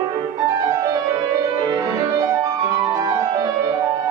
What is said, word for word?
(no speech)